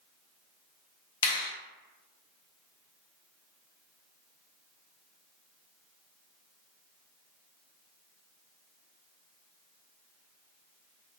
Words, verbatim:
(no speech)